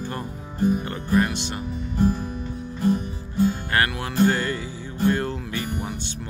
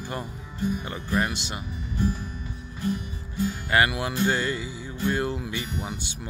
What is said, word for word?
Had a grandson, and one day we'll meet once more.